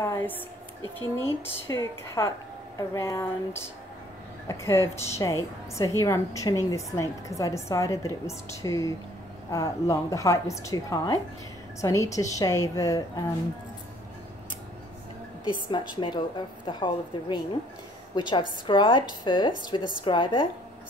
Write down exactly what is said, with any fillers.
Guys, if you need to cut around a curved shape, so here I'm trimming this length because I decided that it was too uh, long, the height was too high, so I need to shave a, um, this much metal of the whole of the ring, which I've scribed first with a scriber,